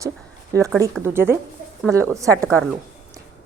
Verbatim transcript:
ਲੱਕੜੀ ਇੱਕ ਦੂਜੇ ਦੇ मतलब सैट कर लो।